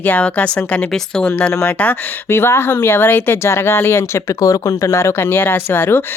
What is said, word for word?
అవకాశం కనిపిస్తూ ఉందన్నమాట. వివాహం ఎవరైతే జరగాలి అని చెప్పి కోరుకుంటున్నారో కన్యా రాశి వారు